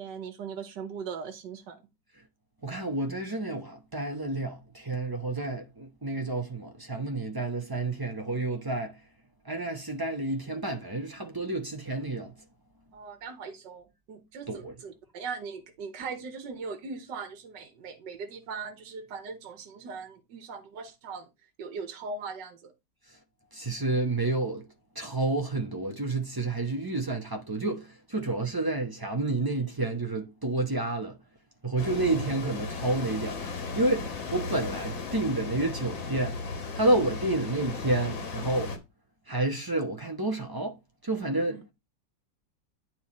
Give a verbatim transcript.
你说那个全部的行程，我看我在日内瓦待了两天，然后在那个叫什么霞慕尼待了三天，然后又在安纳西待了一天半，反正就差不多六七天那个样子。哦，刚好一周。你就怎么怎么样？你你开支就是你有预算，就是每每每个地方就是反正总行程预算多少有有超吗？这样子？其实没有超很多，就是其实还是预算差不多，就就主要是在霞慕尼那一天就是多加了，然后就那一天可能超了一点，因为我本来订的那个酒店，他到我订的那一天，然后还是我看多少，就反正